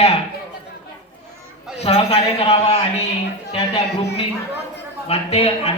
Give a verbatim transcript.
सहकार्य करावा आणि त्या त्या ग्रुपनी वाद्य